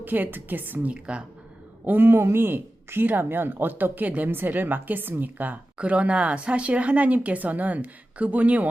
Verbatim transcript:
어떻게 듣겠습니까? 온몸이 귀라면 어떻게 냄새를 맡겠습니까? 그러나 사실 하나님께서는 그분이